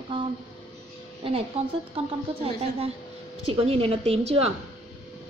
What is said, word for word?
con. Đây này, con rất con con cứ xòe tay ra. Chị có nhìn thấy nó tím chưa?